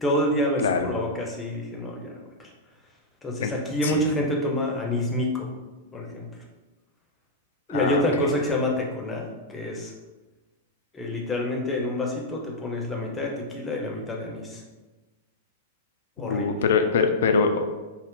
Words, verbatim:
todo el día me la boca así, y dije, no, ya, güey. Entonces aquí sí. mucha gente toma anís mico, por ejemplo. Y ah, hay otra okay. cosa que se llama teconá, que es eh, literalmente en un vasito te pones la mitad de tequila y la mitad de anís. Horrible. Uh, pero, pero, pero